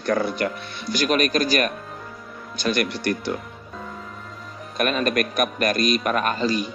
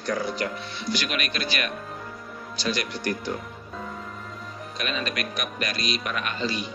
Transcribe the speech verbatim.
kerja. Terus kalau kerja misalnya seperti itu, kalian ada backup dari para ahli